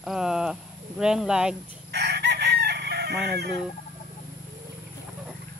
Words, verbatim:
uh, grand-legged minor blue.